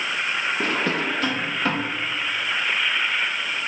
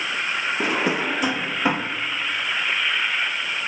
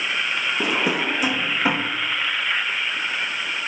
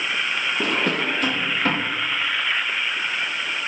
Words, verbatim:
(no speech)